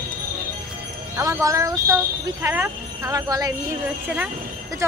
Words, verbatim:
আমার গলার অবস্থা খুবই খারাপ, আমার গলা এমনি হচ্ছে না। তো